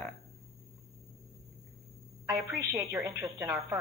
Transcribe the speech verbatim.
I appreciate your interest in our firm.